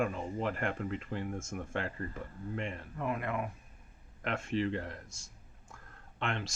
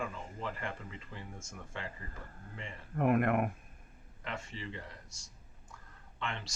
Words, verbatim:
I don't know what happened between this and the factory, but man. Oh no. F you guys. I'm